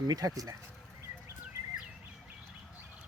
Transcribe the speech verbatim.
মিঠা কিনা।